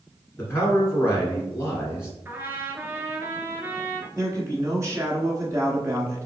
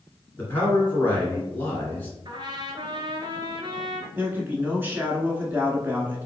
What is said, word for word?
The power of variety lies. There could be no shadow of a doubt about it.